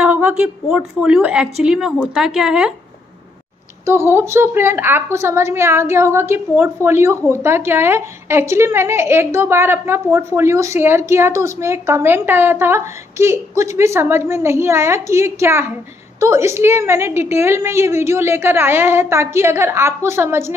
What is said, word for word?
होगा कि portfolio actually में होता क्या है। तो होप सो फ्रेंड आपको समझ में आ गया होगा कि पोर्टफोलियो होता क्या है। एक्चुअली मैंने एक दो बार अपना पोर्टफोलियो शेयर किया तो उसमें एक कमेंट आया था कि कुछ भी समझ में नहीं आया कि ये क्या है, तो इसलिए मैंने डिटेल में ये वीडियो लेकर आया है ताकि अगर आपको समझने